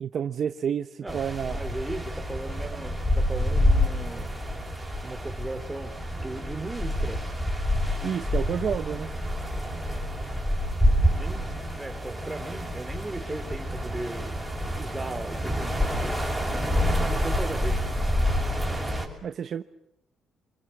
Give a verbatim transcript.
Então dezesseis se não, torna... Mas aí você tá falando, né, você tá falando uma, uma configuração do, do Ministra. Isso, que é o que eu jogo, né? Nem, é, pra mim, eu nem monitor tenho pra poder usar o personagem. Mas você chegou...